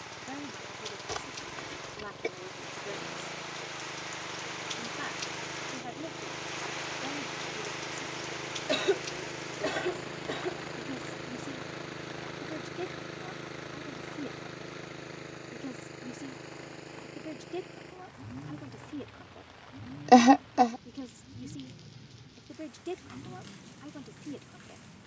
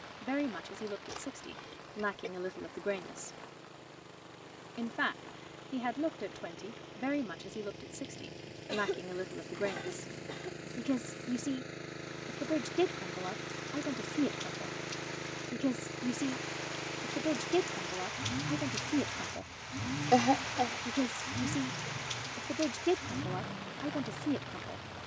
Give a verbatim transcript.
very much as he looked at sixty, lacking a little of the brains. In fact, he had looked at twenty very much as he looked at sixty, lacking a little of the brains. Because, you see, if the bridge did crumble up, I'd want to see it crumble. Because, you see, if the bridge did crumble up, I'd want to see it crumble. Because, you see, if the bridge did crumble up, I'd want to see it crumble.